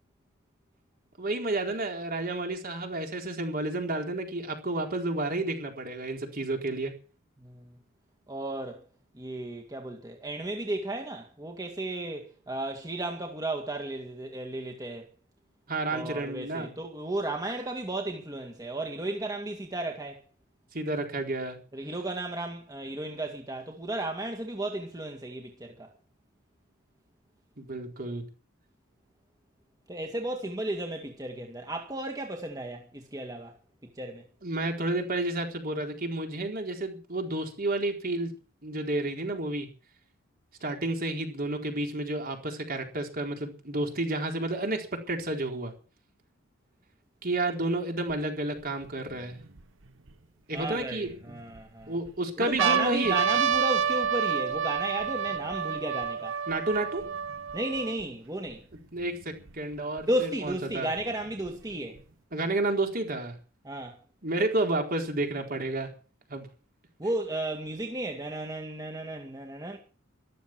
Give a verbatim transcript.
वही मजा आता ना, राजा मौली साहब ऐसे ऐसे सिंबोलिज्म डालते ना कि आपको वापस दोबारा ही देखना पड़ेगा इन सब चीजों के लिए। हम्म, और ये क्या बोलते हैं, एंड में भी देखा है ना वो कैसे अ, श्री राम का पूरा अवतार ले लेते ले लेते हैं। हाँ, और रामचरण ना। वैसे तो वो रामायण का भी बहुत इन्फ्लुएंस है, और हीरोइन का नाम भी सीता रखा है। सीधा रखा गया। हीरो का नाम राम, हीरोइन का सीता, तो पूरा रामायण से भी बहुत इन्फ्लुएंस है ये पिक्चर का। बिल्कुल। तो ऐसे बहुत सिंबलिज्म है पिक्चर के अंदर। आपको और क्या पसंद आया इसके अलावा पिक्चर में? मैं थोड़ी देर पहले जिस हिसाब से बोल रहा था कि मुझे ना जैसे वो दोस्ती वाली फील जो दे रही थी ना मूवी, स्टार्टिंग से ही दोनों के बीच में जो आपस के कैरेक्टर्स का मतलब दोस्ती, जहाँ से मतलब अनएक्सपेक्टेड सा जो हुआ कि यार दोनों एकदम अलग अलग काम कर रहे हैं। एक हाँ होता ना भाई, कि हाँ हाँ। वो उसका वो भी गुण गाना भी वही है। गाना भी पूरा उसके ऊपर ही है। वो गाना याद है? मैं नाम भूल गया गाने का। नाटू नाटू। नहीं नहीं नहीं, वो नहीं। एक सेकंड, और फिर दोस्ती, कौन सा दोस्ती, था? गाने का नाम भी दोस्ती ही है। गाने का नाम दोस्ती था। हाँ, मेरे को वापस से देखना पड़ेगा अब। वो म्यूजिक नहीं है, ना ना ना ना ना ना ना ना,